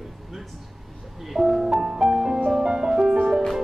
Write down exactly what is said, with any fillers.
Next.